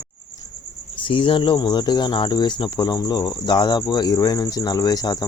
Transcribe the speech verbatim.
సీజన్లో మొదటగా నాటు వేసిన పొలంలో దాదాపుగా ఇరవై నుంచి నలభై శాతం